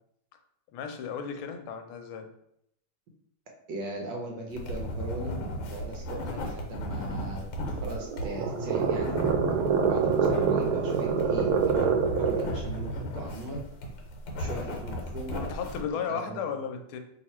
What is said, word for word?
ماشي، قول لي كده انت عملتها ازاي. يعني الأول بجيب مكرونة وأسلقها لحد ما خلاص تتسلق يعني. بعد ما تسلق بجيب بقى شوية دقيق في الحوار ده عشان بحطه على النار، شوية لحمة مفرومة. بتحط بيضاية واحدة ولا بتين؟